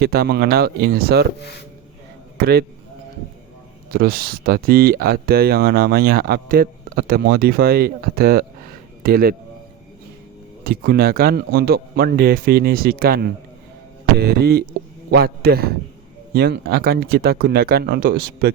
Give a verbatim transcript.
kita mengenal insert, create, terus tadi ada yang namanya update, ada modify, ada delete. Digunakan untuk mendefinisikan dari wadah yang akan kita gunakan untuk sebagai